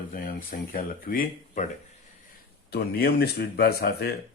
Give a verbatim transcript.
સંખ્યા લખવી પડે. તો નિયમની સ્વીચબાર સાથે